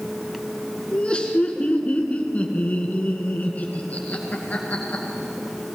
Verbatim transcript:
(no speech)